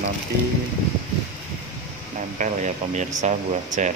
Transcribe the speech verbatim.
nanti nempel ya pemirsa buah ceri.